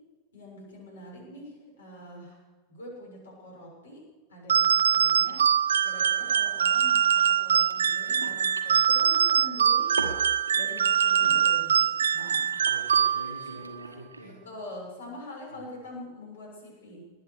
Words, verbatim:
yang bikin menarik nih, uh, gue punya toko roti ada di Cikarangnya. Kira-kira kalau orang masuk ke toko roti gue, barista itu kan pengen beli dari display ini bagus. Nah, betul. Sama halnya kalau kita membuat C V.